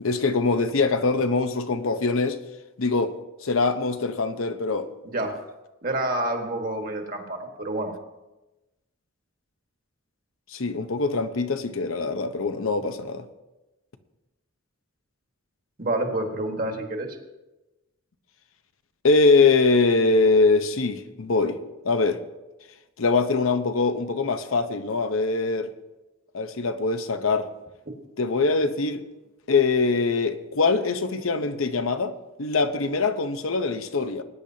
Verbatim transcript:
Es que, como decía, cazador de monstruos con pociones, digo, será Monster Hunter, pero... Ya, era un poco medio trampa, ¿no? Pero bueno. Sí, un poco trampita sí que era, la verdad, pero bueno, no pasa nada. Vale, pues pregunta si quieres. Eh, sí, voy. A ver, te la voy a hacer una un poco, un poco más fácil, ¿no? A ver, a ver si la puedes sacar. Te voy a decir eh, cuál es oficialmente llamada la primera consola de la historia.